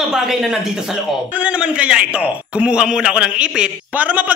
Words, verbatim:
bagay na nandito sa loob. Ano na naman kaya ito? Kumuha muna ako ng ipit para mapag